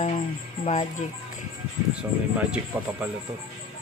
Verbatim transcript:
Magic. So may magic pa pa pala to.